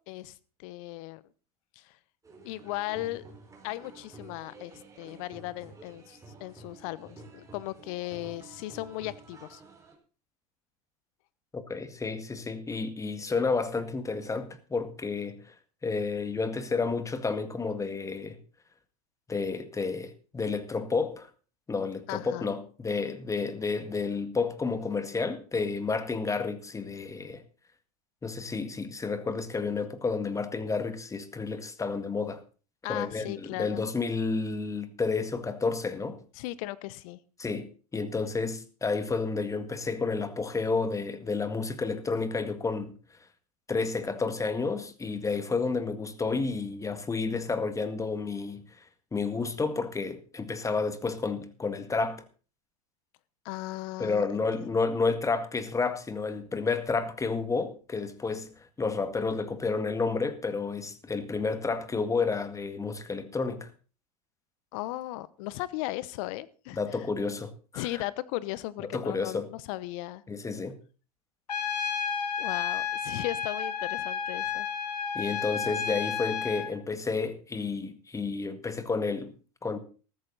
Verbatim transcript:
Este, igual hay muchísima este, variedad en, en sus en sus álbumes, como que sí son muy activos. Ok, sí, sí, sí. Y, y suena bastante interesante porque eh, yo antes era mucho también como de, de, de, de electropop. No, electropop Ajá. no. De, de, de- del pop como comercial, de Martin Garrix y de... No sé si, si, si recuerdas que había una época donde Martin Garrix y Skrillex estaban de moda. Por ahí Ah, sí, del, del claro. dos mil trece o catorce, ¿no? Sí, creo que sí. Sí, y entonces ahí fue donde yo empecé con el apogeo de, de la música electrónica, yo con trece catorce años, y de ahí fue donde me gustó y ya fui desarrollando mi, mi gusto porque empezaba después con, con el trap, Ah, pero no el, no, entiendo. no el trap que es rap, sino el primer trap que hubo, que después los raperos le copiaron el nombre, pero es, el primer trap que hubo era de música electrónica. Oh, no sabía eso, ¿eh? Dato curioso, Sí, dato curioso porque dato no, no, no curioso. sabía. Sí, sí, sí. Wow, sí, está muy interesante eso. Y entonces de ahí fue que empecé y, y empecé con el, con